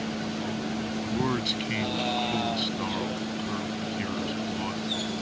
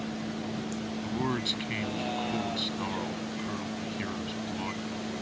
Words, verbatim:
The words came with a cold snarl that curdled the hearer's blood.